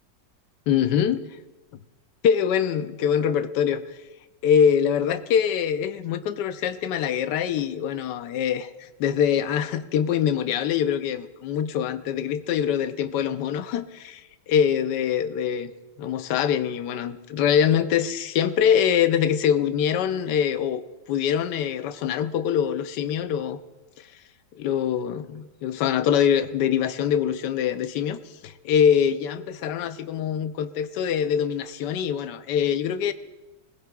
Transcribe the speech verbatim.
Ujú. Qué buen, qué buen repertorio. Eh, la verdad es que es muy controversial el tema de la guerra y bueno, eh, desde ah, tiempos inmemoriales, yo creo que mucho antes de Cristo, yo creo del tiempo de los monos, eh, de, de Homo sapiens y bueno, realmente siempre eh, desde que se unieron eh, o pudieron eh, razonar un poco lo- los simios, lo, lo, lo usaban a toda la de- derivación de evolución de, de simios, eh, ya empezaron así como un contexto de, de dominación y bueno, eh, yo creo que